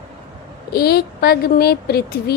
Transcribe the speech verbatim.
एक पग में पृथ्वी